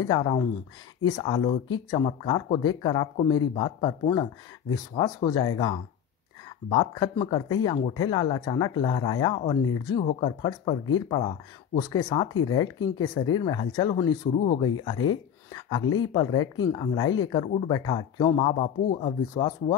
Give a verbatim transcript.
जा रहा हूँ। इस अलौकिक चमत्कार को देखकर आपको मेरी बात पर पूर्ण विश्वास हो जाएगा। बात खत्म करते ही अंगूठेलाल अचानक लहराया और निर्जीव होकर फर्श पर गिर पड़ा। उसके साथ ही रेड किंग के शरीर में हलचल होनी शुरू हो गई। अरे! अगले ही पल रेड किंग अंगड़ाई लेकर उठ बैठा। क्यों माँ बापू, अब विश्वास हुआ?